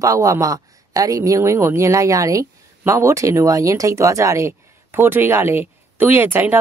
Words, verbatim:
ပေါ့ဝါမှာအဲ့ဒီမြင်ကွင်းကိုမြင်လိုက်ရတယ်မောင်ဘိုးထင်တို့ကရင်ထိတ်သွားကြတယ်ဖိုးထွေးကလည်းသူ့ရဲ့ဂျိုင်း